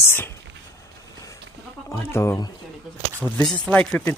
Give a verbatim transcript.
Ito. So this is like fifteen